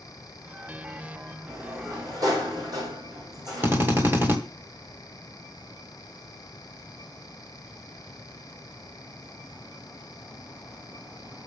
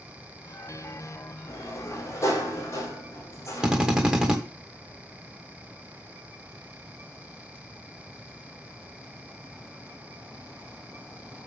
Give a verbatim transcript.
(no speech)